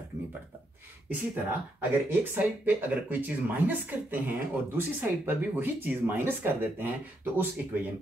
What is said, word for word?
फर्क नहीं पड़ता। इसी तरह अगर एक साइड पे अगर कोई चीज माइनस करते हैं और दूसरी साइड पर भी वही चीज माइनस कर देते हैं तो उस इक्वेशन